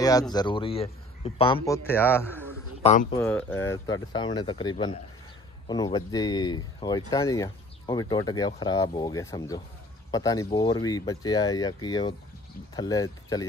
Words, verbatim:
ਇਹ ਅੱਜ ਜ਼ਰੂਰੀ ਹੈ ਪੰਪ ਉੱਥੇ ਆ ਪੰਪ ਤੁਹਾਡੇ ਸਾਹਮਣੇ ਤਕਰੀਬਨ ਉਹਨੂੰ ਵੱਜੇ ਉਹ ਇੱਟਾਂ ਜਿਹੀਆਂ ਉਹ ਵੀ ਟੁੱਟ ਗਿਆ, ਉਹ ਖਰਾਬ ਹੋ ਗਿਆ ਸਮਝੋ। ਪਤਾ ਨਹੀਂ ਬੋਰ ਵੀ ਬਚਿਆ ਹੈ ਜਾਂ ਕੀ ਉਹ ਥੱਲੇ ਚਲੀ